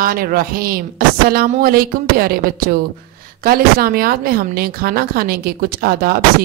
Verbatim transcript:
रहीम अस्सलामुअलैकुम प्यारे बच्चों, कल इस्लामियात में हमने खाना खाने के कुछ आदाब सीखे।